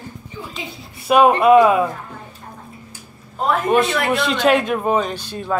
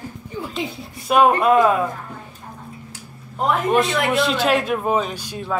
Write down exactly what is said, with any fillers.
So, uh, well, she, well, she changed her voice. She's like.